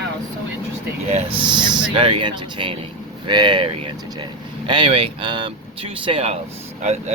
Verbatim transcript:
Wow, so interesting. Yes, Everybody very entertaining. Very entertaining. Anyway, um, two sales. Uh,